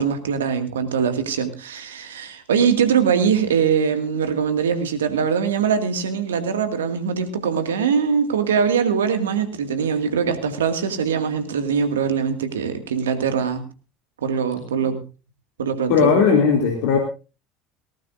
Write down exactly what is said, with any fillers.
más clara en cuanto a la ficción. Oye, ¿y qué otro país eh, me recomendarías visitar? La verdad me llama la atención Inglaterra, pero al mismo tiempo como que, eh, como que habría lugares más entretenidos. Yo creo que hasta Francia sería más entretenido probablemente que, que Inglaterra por lo, por lo, por lo pronto. Probablemente,